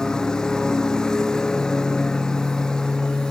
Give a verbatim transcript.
(no speech)